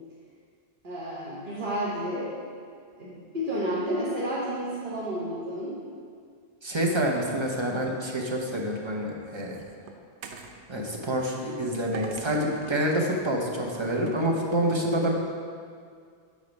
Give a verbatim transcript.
Eee, güzeldi. E, bir dönemde mesela tenis falan oynadım. Şey sever misin mesela? Ben şeyi çok seviyorum hani e, hani spor izlemeyi. Sadece genelde futbolu çok severim ama futbolun dışında da